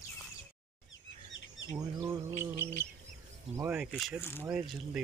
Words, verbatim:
ओए ओए ओए मैं किशन मैं जल्दी